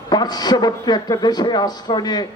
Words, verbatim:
পার্শ্ববর্তী একটা দেশে আশ্রয় নিয়ে